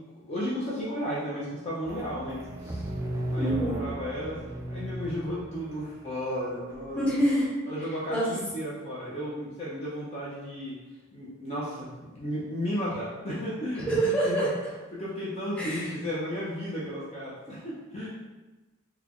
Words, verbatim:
Hoje custa cinco reais, né? Mas custava um real, né? Aí eu comprava elas, aí minha mãe jogou tudo fora. Nossa. Ela jogou a casa inteira fora. Eu, sério, me deu vontade de. Nossa, me, me matar. Porque eu fiquei tão triste, sério, na minha vida aquelas caras.